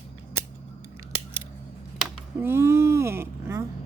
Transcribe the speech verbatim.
นี่เนาะ